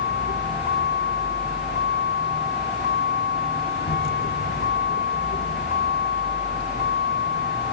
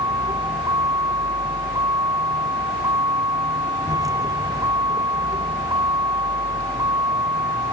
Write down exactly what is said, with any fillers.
(no speech)